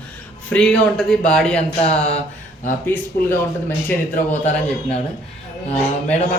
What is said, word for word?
ఫ్రీగా ఉంటుంది, బాడీ అంతా పీస్ఫుల్గా ఉంటుంది, మంచిగా నిద్రపోతారని చెప్పినాడు మేడం.